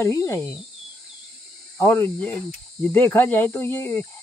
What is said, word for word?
ही रहे। और ये देखा जाए तो ये